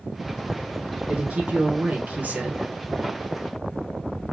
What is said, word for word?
"It'll keep you awake," he said.